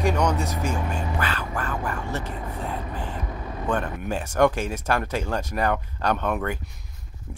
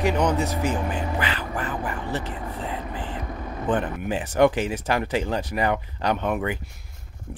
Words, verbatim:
On this field, man. Wow, wow, wow. Look at that, man. What a mess. Okay, it's time to take lunch now. I'm hungry.